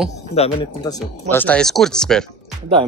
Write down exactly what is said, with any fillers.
Da, a venit în traseu. Asta e scurt, sper. Da.